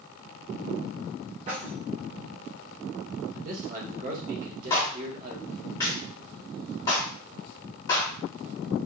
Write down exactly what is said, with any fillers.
This time, Grosbeak disappeared out of the photo.